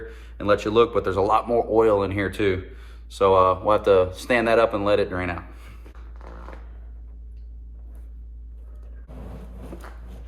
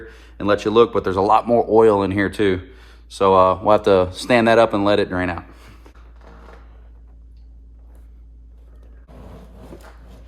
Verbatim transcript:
and let you look, but there's a lot more oil in here too. So uh, we'll have to stand that up and let it drain out.